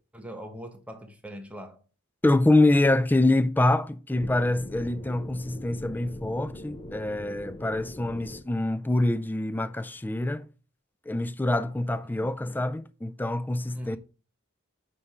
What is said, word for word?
coisa, algum outro prato diferente lá? Eu comi aquele papo que parece, ele tem uma consistência bem forte, é, parece uma, mis- um purê de macaxeira, é misturado com tapioca, sabe? Então a consistência Uhum.